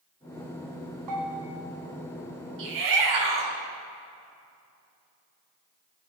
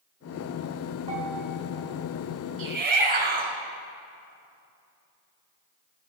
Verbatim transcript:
(no speech)